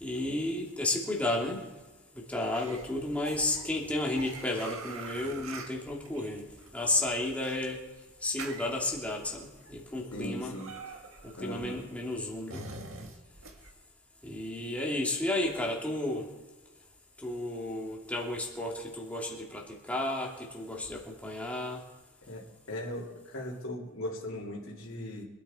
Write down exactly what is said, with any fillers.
E ter esse cuidado, né? Muita água, tudo, mas quem tem uma rinite pesada como eu, não tem pra onde correr. A saída é se mudar da cidade, sabe? Ir para um clima, um clima men menos úmido. E é isso. E aí, cara, tu, tu tem algum esporte que tu gosta de praticar, que tu gosta de acompanhar? É, é cara, eu tô gostando muito de